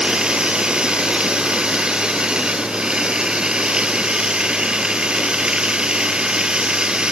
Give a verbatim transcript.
(no speech)